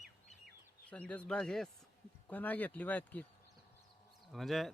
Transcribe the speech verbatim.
संदेश बाग हे कोणा घेतली बाहेर की म्हणजे